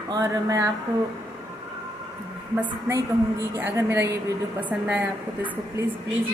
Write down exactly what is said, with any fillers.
और मैं आपको बस इतना ही कहूँगी कि अगर मेरा ये वीडियो पसंद आया आपको तो इसको प्लीज़ प्लीज़